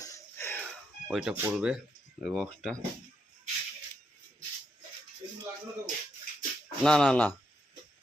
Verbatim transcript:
ওইটা পড়বে ওই বক্সটা। না না না